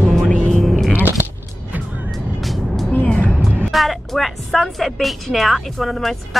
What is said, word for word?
morning and yeah. We're at Sunset Beach now. It's one of the most